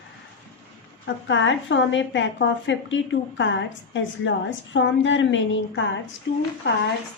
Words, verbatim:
A card from a pack of fifty-two cards is lost. From the remaining cards, two cards